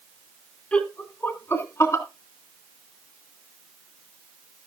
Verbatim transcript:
What the fuck?